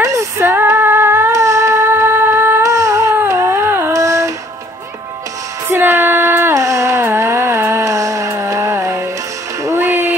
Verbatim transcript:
And the sun tonight.